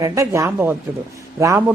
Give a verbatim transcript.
అంటే జాంబవంతుడు రాముడు